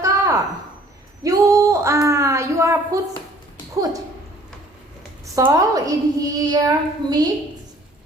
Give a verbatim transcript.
ก็ you uh you are put put salt in here mix